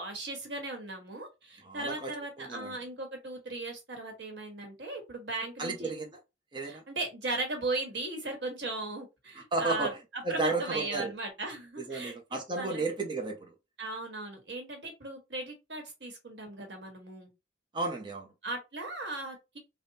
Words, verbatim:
కాషియస్‌గానే ఉన్నాము. చాలా తర్వాత తర్వాత ఆహ్, కష్టపడ్డారండి. ఇంకొక టూ త్రీ ఇయర్స్ తర్వాత ఏమైందంటే ఇప్పుడు బ్యాంక్ మళ్ళీ నుంచి జరిగిందా ఏదైనా? అంటే జరగబోయింది. ఈసారి కొంచెం ఆహ్, జాగ్రత్తగా ఉన్నారు. అప్రమత్తమయ్యామన్నమాట. నిజం. నిజం. ఫస్ట్ అనుభవం చెప్పాలంటే. నేర్పింది గదా! ఇప్పుడు. అవునవును. ఏంటంటే ఇప్పుడు క్రెడిట్ కార్డ్స్ తీసుకుంటాం గదా! మనము. అవునండి. అవును. అట్లా కి